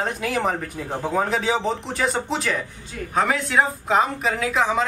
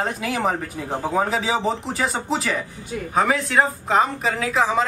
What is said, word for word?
लालच नहीं है माल बेचने का, भगवान का दिया हुआ बहुत कुछ है, सब कुछ है, हमें सिर्फ काम करने का हमारा